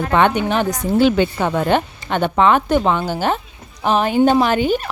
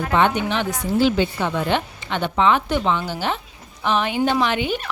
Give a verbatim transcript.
பார்த்தீங்கன்னா அது single bed cover, அதை பார்த்து வாங்குங்க. இந்த மாதிரி